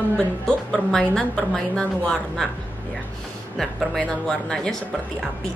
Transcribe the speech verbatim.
bentuk permainan-permainan warna ya. Nah, permainan warnanya seperti api.